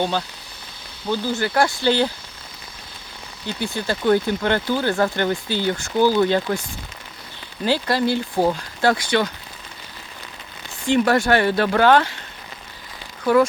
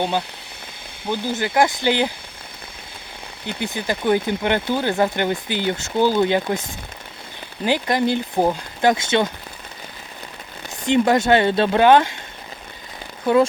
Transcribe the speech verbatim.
Бо дуже кашляє. І після такої температури завтра вести її в школу якось не камільфо. Так що всім бажаю добра, хорошого.